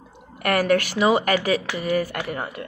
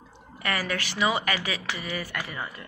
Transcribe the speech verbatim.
and there's no edit to this. I did not do it.